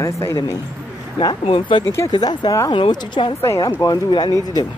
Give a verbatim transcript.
Say to me. Now, I wouldn't fucking care because I said, I don't know what you're trying to say, and I'm going to do what I need to do.